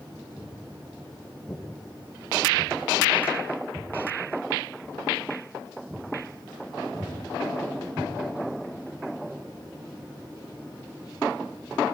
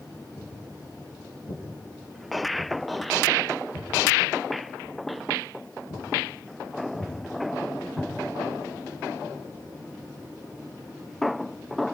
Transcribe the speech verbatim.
(no speech)